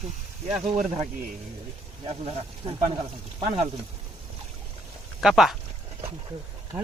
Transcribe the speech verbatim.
हे असं वर धरा की हे असं धरा पान घाला सांगतो पान घाला तुम्ही कापा